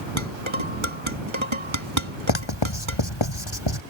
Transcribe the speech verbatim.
(no speech)